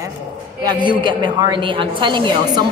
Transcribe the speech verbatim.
Yeah, you get me horny. I'm telling you, somebody